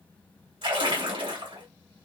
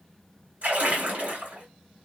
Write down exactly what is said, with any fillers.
(no speech)